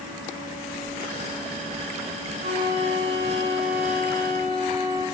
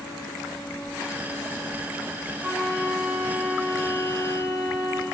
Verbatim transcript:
(no speech)